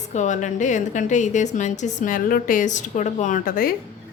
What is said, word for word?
తీసుకోవాలండి, ఎందుకంటే ఇదే మంచి స్మెల్, టేస్ట్ కూడా బాగుంటుంది.